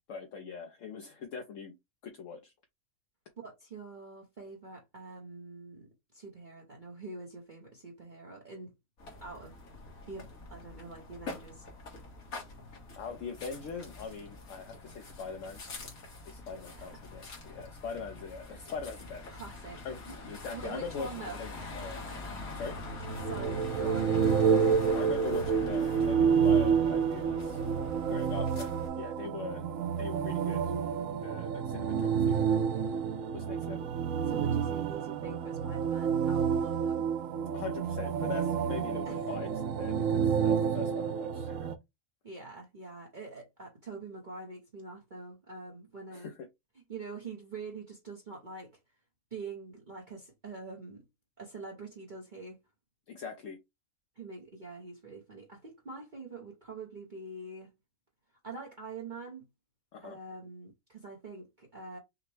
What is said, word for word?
but but yeah, it was definitely good to watch. What's your favourite um, superhero then, or who is your favourite superhero in out of the I don't know like the Avengers? Out of the Avengers, I mean, I have to say Spider-Man. Spider-Man counts as it. Yeah, Spider-Man's the yeah, Spider-Man's the best. Classic. Oh, exactly. I remember watching. Uh, sorry. I remember watching the uh, growing up. And, yeah, they were they were really good. The like cinematography was next level. So would you say he's your favourite Spider-Man out of all of them? Hundred percent. But that's maybe a little bit biased in there because that was the first one I watched. Yeah, yeah. It, uh, Tobey Maguire makes me laugh though. Um, when I, you know, he really just does not like being like a um a celebrity, does he? Exactly. He make yeah, he's really funny. I think my favorite would probably be, I like Iron Man, uh-huh. um, because I think uh